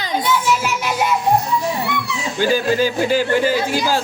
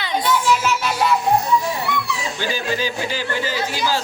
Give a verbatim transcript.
Pwede, pwede, pwede, pwede. Sige pa.